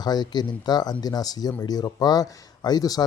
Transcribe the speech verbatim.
ಸಹಾಯಕ್ಕೆ ನಿಂತ ಅಂದಿನ ಸಿಎಂ ಯಡಿಯೂರಪ್ಪ ಐದು ಸಾವಿರ